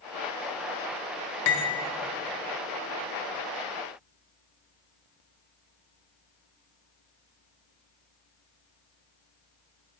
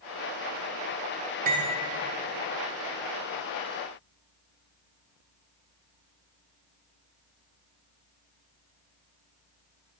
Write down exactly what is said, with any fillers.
(no speech)